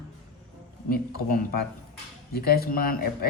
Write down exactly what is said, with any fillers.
Mid koma empat. Jika S sembilan F